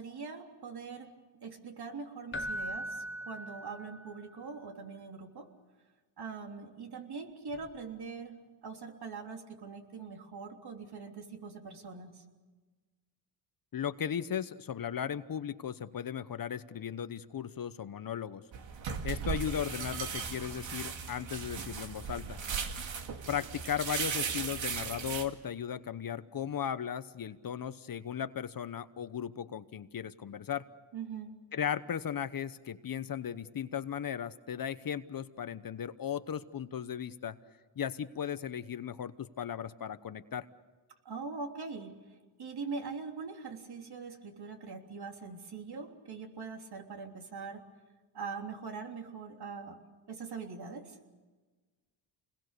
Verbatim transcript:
gustaría poder explicar mejor mis ideas cuando hablo en público o también en grupo. Am, y también quiero aprender a usar palabras que conecten mejor con diferentes tipos de personas. Lo que dices sobre hablar en público se puede mejorar escribiendo discursos o monólogos. Esto ayuda a ordenar lo que quieres decir antes de decirlo en voz alta. Practicar varios estilos de narrador te ayuda a cambiar cómo hablas y el tono según la persona o grupo con quien quieres conversar. Ujú. Crear personajes que piensan de distintas maneras te da ejemplos para entender otros puntos de vista y así puedes elegir mejor tus palabras para conectar. Oh, ok. Y dime, ¿hay algún ejercicio de escritura creativa sencillo que yo pueda hacer para empezar a mejorar mejor ah, esas habilidades?